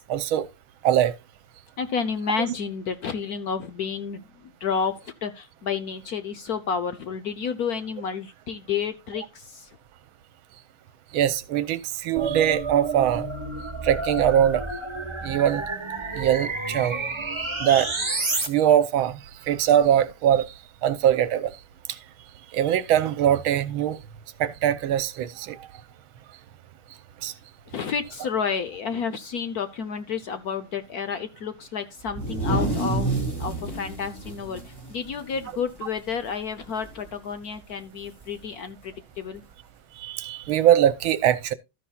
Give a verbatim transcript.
also alive. I can imagine that feeling of being dropped by nature is so powerful. Did you do any multi day tricks? Yes, we did few day of uh, trekking around even Yel Chang. The view of uh, Fitzroy were unforgettable. Every turn brought a new spectacular visit. Fitzroy. I have seen documentaries about that era. It looks like something out of, of a fantasy novel. Did you get good weather? I have heard Patagonia can be pretty unpredictable. We were lucky actually.